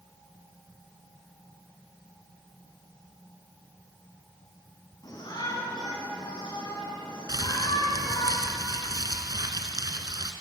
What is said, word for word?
(no speech)